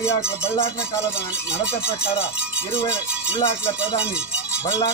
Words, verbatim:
ಬಳ್ಳಾಟ್ಲ ಕಾಲದ ನಡತೆ ಪ್ರಕಾರ ಇರುವ ಉಳ್ಳಾಟ್ಲ ಪ್ರಧಾನಿ ಬಳ್ಳಾಟ್ಲ